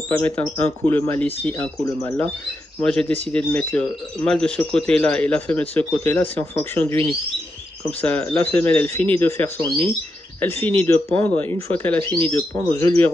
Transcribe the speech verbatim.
pas mettre un, un coup le mâle ici, un coup le mâle là. Moi j'ai décidé de mettre le mâle de ce côté là et la femelle de ce côté là, c'est en fonction du nid. Comme ça la femelle elle finit de faire son nid, elle finit de pondre, une fois qu'elle a fini de pondre, je lui